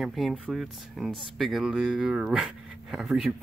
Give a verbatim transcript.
champagne flutes and spigaloo, or however you